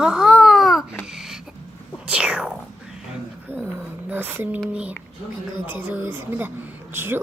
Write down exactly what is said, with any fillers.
아하! 그, 넣었으니, 그, 죄송했습니다.